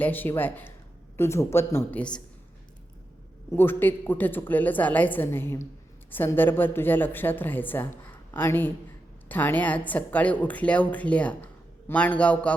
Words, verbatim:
त्याशिवाय तू झोपत नव्हतीस. गोष्टीत कुठे चुकलेलं चालायचं नाही. संदर्भ तुझ्या लक्षात राहायचा. आणि ठाण्यात सकाळी उठल्या उठल्या माणगाव का